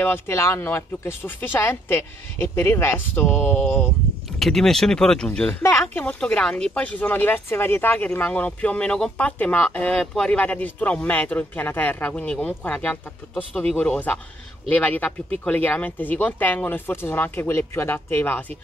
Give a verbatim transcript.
volte l'anno è più che sufficiente, e per il resto... Che dimensioni può raggiungere? Beh, anche molto grandi, poi ci sono diverse varietà che rimangono più o meno compatte, ma eh, può arrivare addirittura a un metro in piena terra, quindi comunque è una pianta piuttosto vigorosa. Le varietà più piccole chiaramente si contengono e forse sono anche quelle più adatte ai vasi.